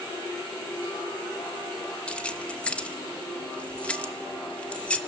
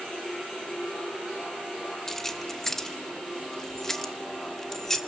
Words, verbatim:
(no speech)